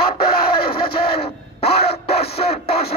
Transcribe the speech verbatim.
আপনারা এসেছেন ভারতবর্ষের পাশে।